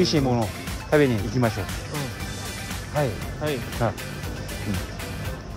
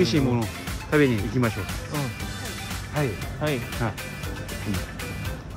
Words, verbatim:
美味しいものを食べに行きましょう。はい。はい。